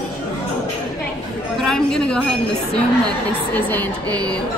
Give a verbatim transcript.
But I'm gonna go ahead and assume that this isn't a